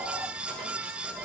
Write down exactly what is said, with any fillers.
(no speech)